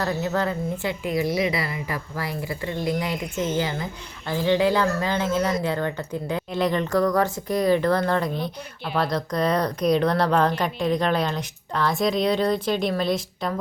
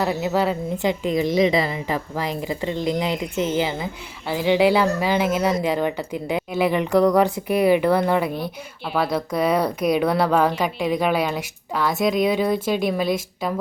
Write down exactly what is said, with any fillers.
പറഞ്ഞ് പറഞ്ഞ് ചട്ടികളിൽ ഇടാണ് കേട്ടോ. അപ്പോൾ ഭയങ്കര ത്രില്ലിംഗ് ആയിട്ട് ചെയ്യാണ്. അതിൻ്റെ ഇടയിൽ അമ്മയാണെങ്കിൽ നന്ദ്യാർവട്ടത്തിൻ്റെ ഇലകൾക്കൊക്കെ കുറച്ച് കേട് വന്ന് തുടങ്ങി. അപ്പോൾ അതൊക്കെ കേട് വന്ന ഭാഗം കട്ട് ചെയ്ത് കളയാണ്. ആ ചെറിയൊരു ചെടിമേൽ ഇഷ്ടം